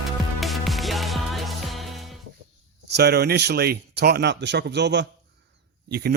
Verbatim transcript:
So to initially tighten up the shock absorber, you can